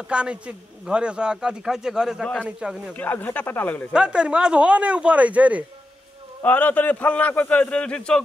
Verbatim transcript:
काने छ घरे छ कथि खाइ छ घरे छ काने छ अग्नि के घाटा तटा लगले छ त तेरी माज हो नै ऊपर है छ रे अरे तरे फलना कोइ कहत रे चौक